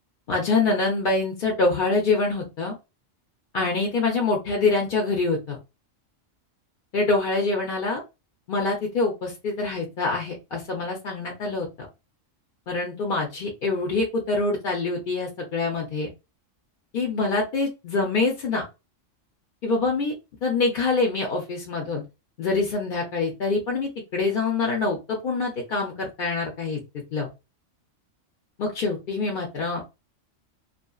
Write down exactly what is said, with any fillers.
माझ्या नणंदबाईंचं डोहाळं जेवण होतं आणि ते माझ्या मोठ्या दिरांच्या घरी होतं. ते डोहाळे जेवणाला मला तिथे उपस्थित राहायचं आहे, असं मला सांगण्यात आलं होतं. परंतु माझी एवढी कुतरहोड चालली होती या सगळ्यामध्ये, की मला ते जमेच ना, की बाबा मी जर निघाले मी ऑफिसमधून जरी संध्याकाळी, तरी पण मी तिकडे जाऊन मला नव्हतं पुन्हा ते काम करता येणार काहीच तिथलं. मग शेवटी मी मात्र